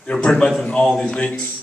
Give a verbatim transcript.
They were pretty much in all these lakes.